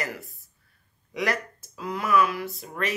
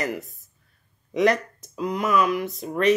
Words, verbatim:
Let moms raise